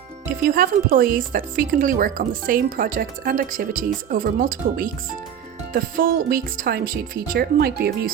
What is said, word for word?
If you have employees that frequently work on the same projects and activities over multiple weeks, the full week's timesheet feature might be of use